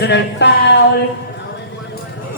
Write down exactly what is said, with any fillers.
Foul.